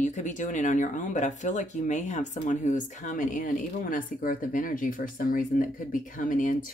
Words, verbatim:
You could be doing it on your own, but I feel like you may have someone who's coming in, even when I see growth of energy for some reason, that could be coming in to